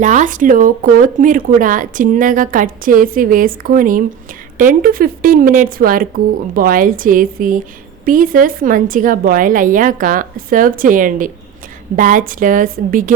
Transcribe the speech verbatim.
లాస్ట్లో కొత్తిమీర కూడా చిన్నగా కట్ చేసి వేసుకొని టెన్ టు ఫిఫ్టీన్ మినిట్స్ వరకు బాయిల్ చేసి పీసెస్ మంచిగా బాయిల్ అయ్యాక సర్వ్ చేయండి. Bachelors, beginners